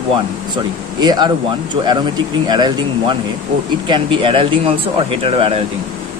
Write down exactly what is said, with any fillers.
One sorry A R one जो aromatic ring aryl ring one है वो it can be aryl ring also और hetero aryl ring.